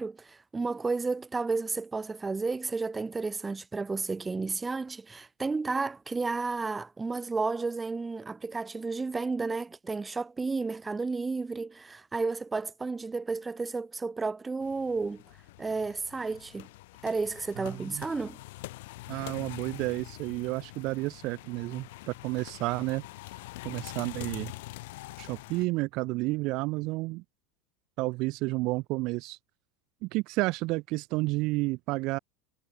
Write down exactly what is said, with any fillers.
Uma coisa que talvez você possa fazer, que seja até interessante para você que é iniciante, tentar criar umas lojas em aplicativos de venda, né? Que tem Shopee, Mercado Livre. Aí você pode expandir depois para ter seu, seu próprio é, site. Era isso que você estava pensando? Ah, uma boa ideia isso aí. Eu acho que daria certo mesmo para começar, né? Começar no Shopee, Mercado Livre, Amazon, talvez seja um bom começo. O que que você acha da questão de pagar